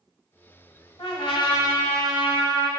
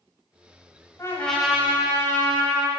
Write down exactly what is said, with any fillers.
(no speech)